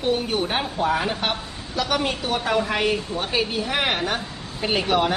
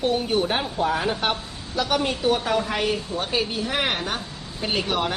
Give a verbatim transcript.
ปรุงอยู่ด้านขวานะครับแล้วก็มีตัวเตาไทยหัว เค บี ห้า นะเป็นเหล็กหล่อนะ